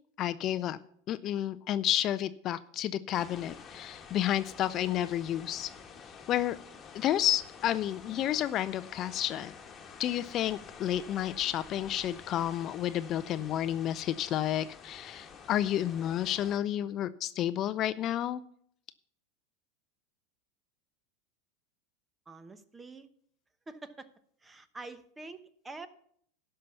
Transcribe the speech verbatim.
I gave up. Mm-mm, and shoved it back to the cabinet behind stuff I never use. Where there's, I mean, here's a random question. Do you think late night shopping should come with a built in warning message like, are you emotionally r- stable right now? Honestly, I think